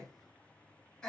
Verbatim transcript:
(no speech)